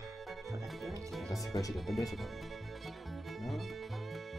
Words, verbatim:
Terima kasih Presiden. Sampai besok.